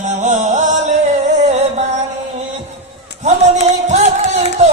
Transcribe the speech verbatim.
वाले बानी हमने खातिर तो